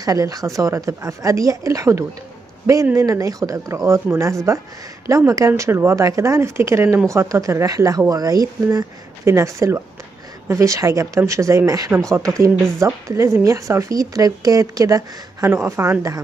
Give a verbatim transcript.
خلي الخسارة تبقى في أضيق الحدود بإننا ناخد إجراءات مناسبة. لو ما كانش الوضع كده هنفتكر إن مخطط الرحلة هو غايتنا في نفس الوقت. مفيش حاجة بتمشي زي ما احنا مخططين بالظبط، لازم يحصل فيه تركات كده هنقف عندها.